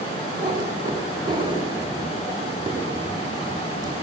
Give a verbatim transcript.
(no speech)